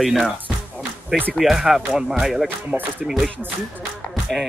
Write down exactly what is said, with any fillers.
You know, um, basically I have on my electrical muscle stimulation suit, and